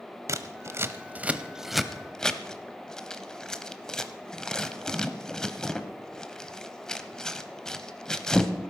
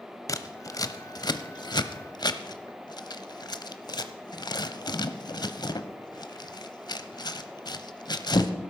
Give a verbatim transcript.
(no speech)